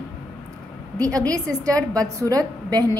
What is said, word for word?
दी अगली सिस्टर बदसूरत बहनें